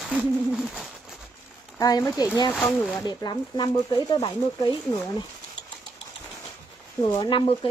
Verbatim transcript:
Đây mấy chị nha, con ngựa đẹp lắm, năm mươi ki lô gam tới bảy mươi ki lô gam ngựa này. Ngựa năm mươi ki lô gam